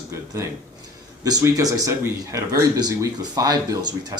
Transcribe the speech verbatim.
a good thing. This week, as I said, we had a very busy week with five bills we tested.